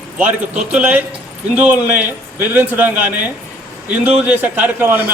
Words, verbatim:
వారికి తొత్తులై హిందువుల్ని బెదిరించడం కానీ హిందువులు చేసే కార్యక్రమాల